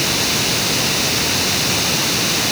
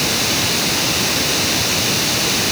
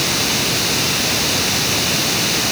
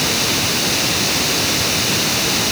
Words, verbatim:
(no speech)